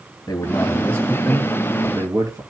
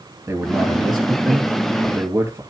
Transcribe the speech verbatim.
They would not enlist with me, but they would